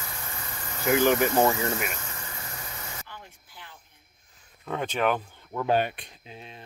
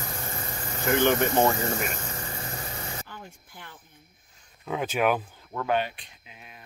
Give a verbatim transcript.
Show you a little bit more here in a minute. Always pouting. All right, y'all, we're back, and